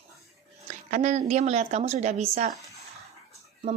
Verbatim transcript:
Karena dia melihat kamu sudah bisa